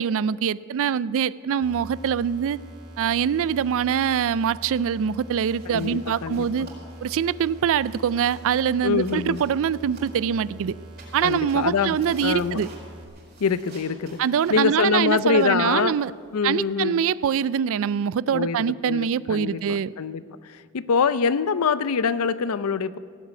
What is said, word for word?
நமக்கு எத்தன வந்து எத்தன முகத்துல வந்து அ என்ன விதமான மாற்றங்கள் முகத்துல இருக்கு அப்படின்னு கண்டிப்பா, பார்க்கும்போது, கண்டிப்பா. ஒரு சின்ன பிம்பிளா எடுத்துக்கோங்க. அதுல இந்த இந்த ஃபில்டர் ம்ஹ்ஹ்ம். போட்டோம்னா, அந்த பிம்பிள் தெரிய மாட்டேங்குது. ஆனா நம்ம கண்டிப்பா. அதான் முகத்துல வந்து அது ஆமா. இருக்குது. இருக்குது, இருக்குது. அதோட நீங்க அதனால சொன்ன நான் என்ன மாதிரி சொல்ல வரேன்னா, தான். நம்ம ம்ஹ்ஹ்ம். தனித்தன்மையே போயிருதுங்கிறேன். நம்ம முகத்தோட போயிருது, போயிருது. தனித்தன்மையே போயிருது. கண்டிப்பா, கண்டிப்பா. இப்போ எந்த மாதிரி இடங்களுக்கு நம்மளுடைய